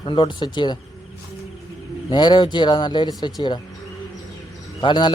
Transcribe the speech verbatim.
ഫ്രണ്ടോട്ട് stretch ചെയ്ത് നേരെ വെച്ച് ചെയ്യടാ, നല്ലൊരു സ്ട്രെച്ച് ചെയ്യടാ. കാല് നല്ല